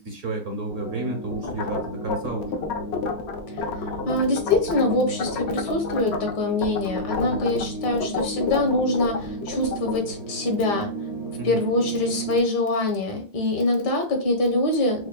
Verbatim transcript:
Ты с человеком долгое время, то уши держаться до конца уже. А, Действительно, в обществе присутствует такое мнение, однако я считаю, что всегда нужно чувствовать себя, в Мгм. первую очередь свои желания. И иногда какие-то люди